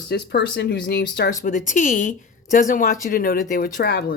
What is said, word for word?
This person whose name starts with a T doesn't want you to know that they were traveling.